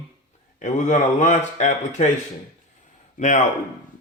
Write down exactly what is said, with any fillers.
and we're going to launch application. Now,